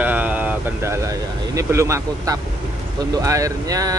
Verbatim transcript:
kendala ya, ini belum aku tap untuk airnya.